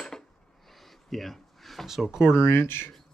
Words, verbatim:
Yeah, so quarter inch